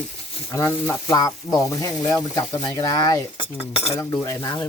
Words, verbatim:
อันนั้นปลาบ่อมันแห้งแล้วมันจับตัวไหนก็ได้อืมไม่ต้องดูไอ้น้ำเลย